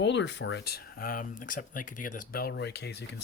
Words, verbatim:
folder for it, um, except like if you get this Bellroy case, you can